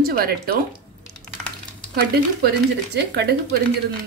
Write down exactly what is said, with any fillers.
வரட்டும். கடுகு பொரிஞ்சிருச்சு. கடுகு பொரிஞ்சிருந்து